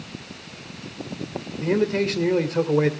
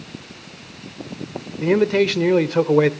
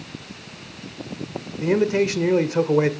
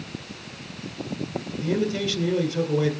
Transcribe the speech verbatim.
The invitation nearly took away